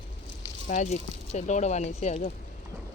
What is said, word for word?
ભાજી છે દોડવાની છે હજુ